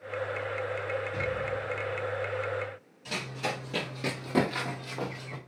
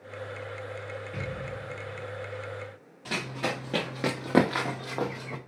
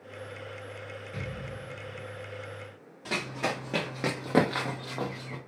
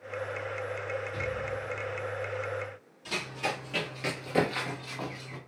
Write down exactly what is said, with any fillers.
(no speech)